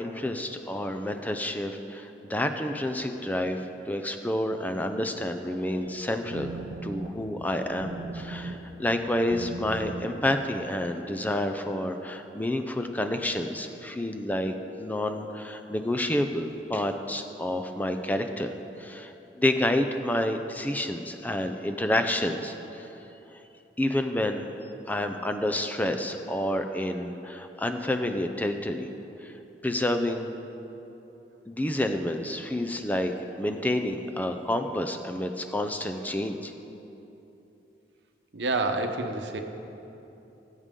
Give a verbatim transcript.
interest or method shift, that intrinsic drive to explore and understand remains central to who I am. Likewise, my empathy and desire for meaningful connections feel like non negotiable parts of my character. They guide my decisions and interactions even when I am under stress or in unfamiliar territory. Preserving these elements feels like maintaining a compass amidst constant change. Yeah, I feel the same.